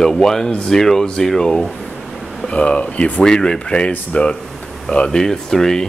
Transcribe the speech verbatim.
The one zero zero, uh, if we replace the uh, these three